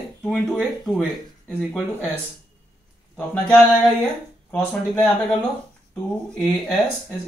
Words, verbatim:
two into A to A is equal to S, तो अपना क्या आ जाएगा ये क्रॉस मल्टीप्लाई यहाँ पे कर लो, टू ए एस इज